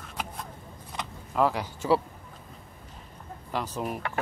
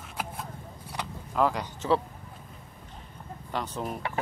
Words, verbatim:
Oke, cukup. Langsung